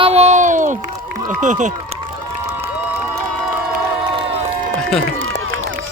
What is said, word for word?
Bravo!